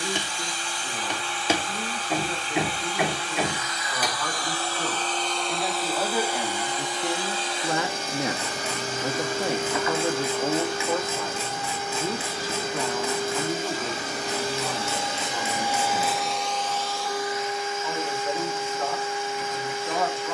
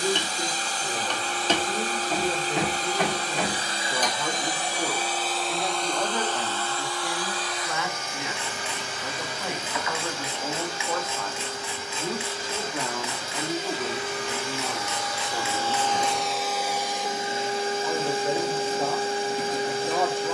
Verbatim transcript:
Ready? Stop.